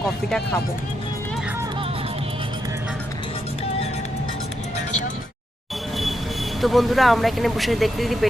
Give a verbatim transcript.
কফিটা খাবো। তো বন্ধুরা আমরা এখানে বসে দেখতে দেখতে